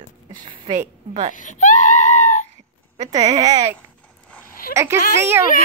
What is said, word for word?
It's fake, but what the heck? I can see your